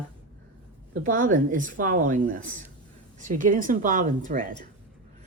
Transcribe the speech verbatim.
the bobbin is following this. So you're getting some bobbin thread.